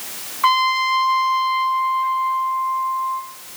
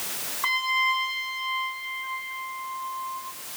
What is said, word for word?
(no speech)